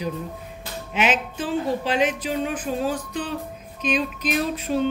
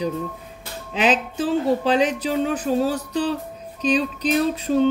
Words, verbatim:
একদম গোপালের জন্য সমস্ত কিউট কিউট সুন্দর